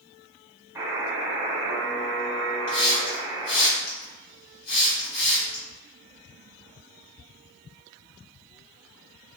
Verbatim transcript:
(no speech)